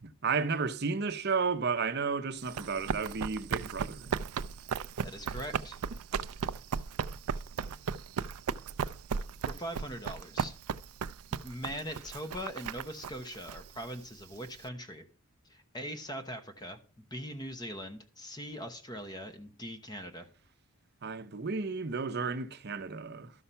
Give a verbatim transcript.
I've never seen this show, but I know just enough about it. That would be Big Brother. That is correct. For five hundred dollars. Manitoba and Nova Scotia are provinces of which country? A. South Africa, B. New Zealand, C. Australia, and D. Canada. I believe those are in Canada.